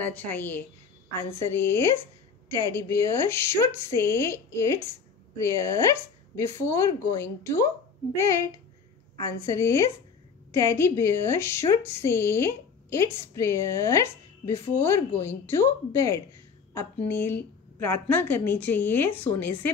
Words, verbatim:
चाहिए? Answer is teddy bear should say it's prayers before going to bed. Answer is teddy bear should say it's prayers before going to bed. अपनी प्रार्थना करनी चाहिए सोने से